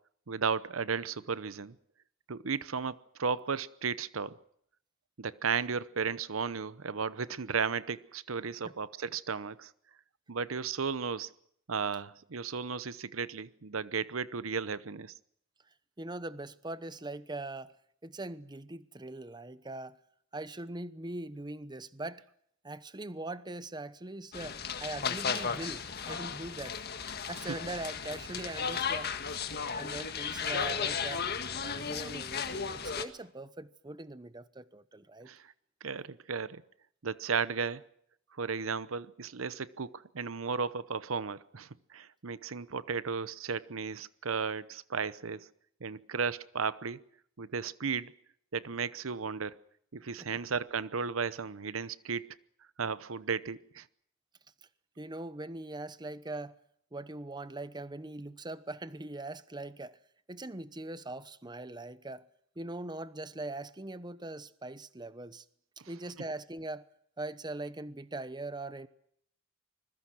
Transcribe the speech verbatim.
without adult supervision, to eat from a proper street stall, the kind your parents warn you about with dramatic stories of upset stomachs, but your soul knows, uh, your soul knows is secretly the gateway to real happiness. You know, the best part is like uh, it's a guilty thrill. Like uh, I shouldn't be doing this, but actually, what is actually is uh, I actually twenty-five will bucks. I will do that. As a vendor, I actually understand and then things uh, like uh, biryani. It creates a perfect food in the mid of the total, right? Correct, correct. The chat guy, for example, is less a cook and more of a performer, mixing potatoes, chutneys, curds, spices, and crushed papdi with a speed that makes you wonder if his hands are controlled by some hidden street uh, food deity. You know, when he asks like uh, what you want, like uh, when he looks up and he asks like uh, it's a mischievous off smile, like uh, you know, not just like asking about the spice levels. He just asking uh, uh, it's uh, like a bit higher or